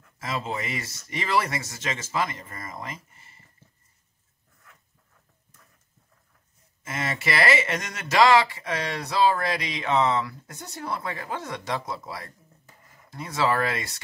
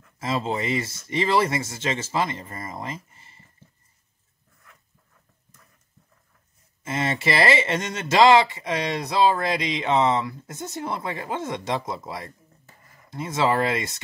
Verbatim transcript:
Oh boy, he's he really thinks the joke is funny, apparently. Okay, and then the duck is already, um, does this even look like, what does a duck look like? He's already